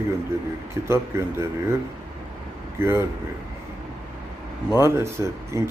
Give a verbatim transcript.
gönderiyor, kitap gönderiyor, görmüyor. Maalesef